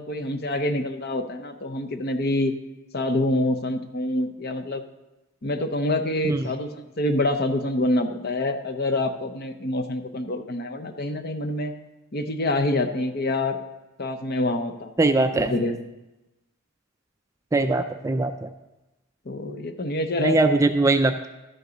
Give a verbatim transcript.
कोई हमसे आगे निकल रहा होता है ना, तो हम कितने भी साधु हों, संत हों, या मतलब मैं तो कहूंगा कि हम्म साधु संत से भी बड़ा साधु संत बनना पड़ता है अगर आपको अपने इमोशन को कंट्रोल करना है, वरना कहीं ना कहीं मन में ये चीजें आ ही जाती हैं कि यार काश मैं वहां होता सही बात है, इस जगह से। सही बात है, सही बात है। तो ये तो नेचर है। नहीं यार, मुझे भी वही लगता